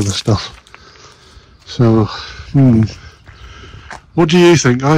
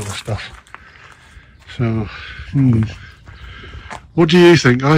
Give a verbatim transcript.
stuff. So, hmm. What do you think? I